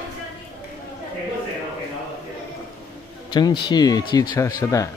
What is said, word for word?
蒸汽机车时代。